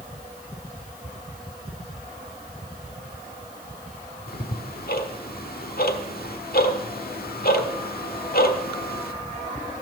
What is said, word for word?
(no speech)